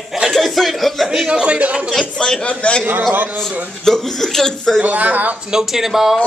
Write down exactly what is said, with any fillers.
I can't say her name. He gonna say the other. I can't say her name. No, you can't say her name. No tennis ball.